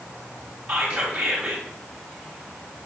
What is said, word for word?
I totally agree.